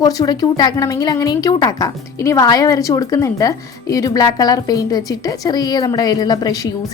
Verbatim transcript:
കുറച്ചുകൂടെ ക്യൂട്ടാക്കണമെങ്കിൽ അങ്ങനെയും ക്യൂട്ടാക്കാം. ഇനി വായ വരച്ച് കൊടുക്കുന്നുണ്ട് ഈ ഒരു ബ്ലാക്ക് കളർ പെയിൻറ്റ് വെച്ചിട്ട് ചെറിയ നമ്മുടെ കയ്യിലുള്ള ബ്രഷ് യൂസ്